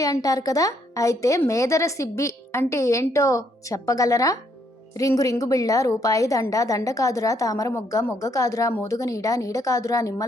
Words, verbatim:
అంటారు కదా, అయితే మేదర సిబ్బి అంటే ఏంటో చెప్పగలరా? రింగు రింగు బిళ్ళ, రూపాయి దండ, దండ కాదురా తామర మొగ్గ, మొగ్గ కాదురా మోదుగ నీడ, నీడ కాదురా నిమ్మ